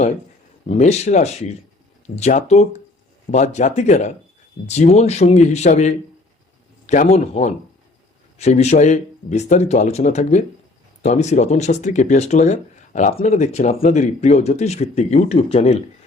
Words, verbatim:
মেষ রাশির জাতক বা জাতিকারা জীবনসঙ্গী হিসাবে কেমন হন সেই বিষয়ে বিস্তারিত আলোচনা থাকবে। তো আমি শ্রী রতন শাস্ত্রী, কেপি অ্যাস্ট্রোলজার, আর আপনারা দেখছেন আপনাদেরই প্রিয় জ্যোতিষ ভিত্তিক ইউটিউব চ্যানেল